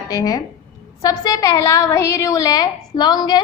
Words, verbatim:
हैं। सबसे पहला वही रूल है, लॉन्गेस्ट